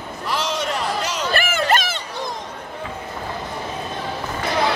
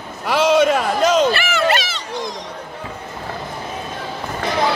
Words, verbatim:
Ahora, no.